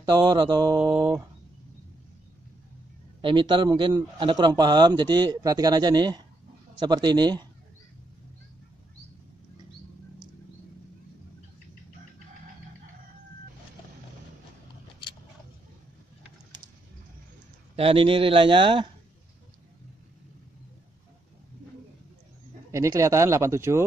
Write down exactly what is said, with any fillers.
atau emitter mungkin Anda kurang paham, jadi perhatikan aja nih seperti ini. Dan ini relaynya, ini kelihatan delapan puluh tujuh.